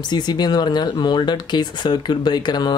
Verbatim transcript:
C C B എന്ന് പറഞ്ഞാൽ moulded case circuit breaker എന്ന